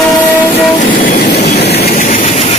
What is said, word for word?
(no speech)